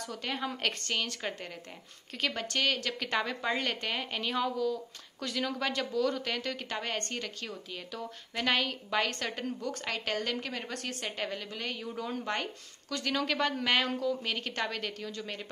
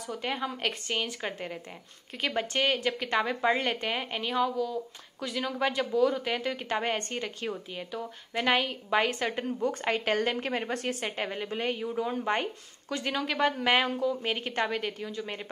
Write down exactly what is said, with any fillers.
होते हैं हम एक्सचेंज करते रहते हैं, क्योंकि बच्चे जब किताबें पढ़ लेते हैं एनी हाउ वो कुछ दिनों के बाद जब बोर होते हैं तो ये किताबें ऐसी ही रखी होती है। तो when I by certain books I tell them कि मेरे पास ये सेट अवेलेबल है, यू डोंट बाई। कुछ दिनों के बाद मैं उनको मेरी किताबें देती हूँ जो मेरे